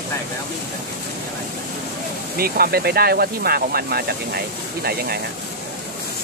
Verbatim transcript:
แตกแล้วไม่มีอะไรมีความเป็นไปได้ว่าที่มาของมันมาจากยังไงที่ไหนยังไงฮะ